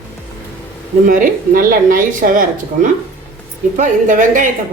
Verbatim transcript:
இந்த மாதிரி நல்லா நைஸாகவே அரைச்சிக்கணும். இப்போ இந்த வெங்காயத்தை